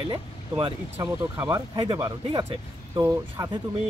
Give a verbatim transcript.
চাইলে তোমার ইচ্ছা মতো খাবার খাইতে পারো, ঠিক আছে। তো সাথে তুমি